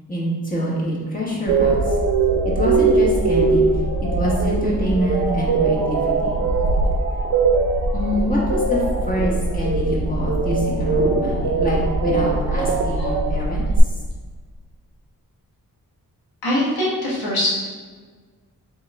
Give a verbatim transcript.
into a treasure box. It wasn't just candy, it was entertainment and creativity. Mm, what was the first candy you bought using your own money, like without asking your parents? I think the first